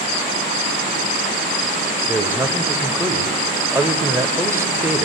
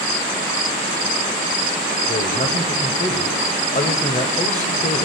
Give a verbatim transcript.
There is nothing to conclude other than that those data